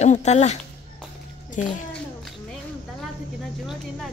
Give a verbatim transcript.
một tala. Chị.